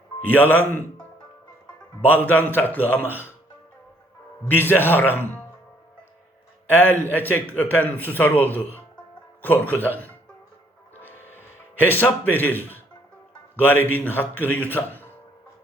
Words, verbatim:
Yalan baldan tatlı ama bize haram. El etek öpen susar oldu korkudan. Hesap verir garibin hakkını yutan.